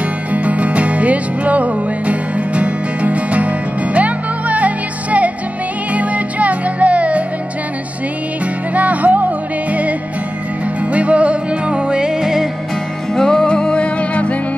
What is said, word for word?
is blowing. Remember what you said to me, we're drunk in love in Tennessee, and I hold it, we both know it. Oh,